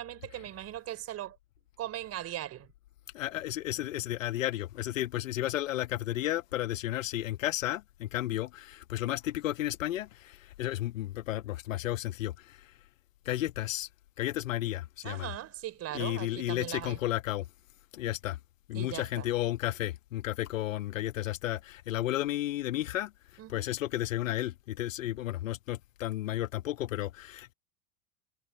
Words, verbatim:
que me imagino que se lo comen a diario. A, es, es, es a diario, es decir, pues si vas a la, a la cafetería para desayunar, sí. En casa, en cambio, pues lo más típico aquí en España es, es, es demasiado sencillo. Galletas, galletas María se Ajá, llaman. Sí, claro. Y, y leche con colacao, y ya está. Y Mucha gente, está. o un café, un café con galletas. Hasta el abuelo de mi, de mi hija, uh-huh. pues es lo que desayuna él. Y, te, y bueno, no es, no es tan mayor tampoco, pero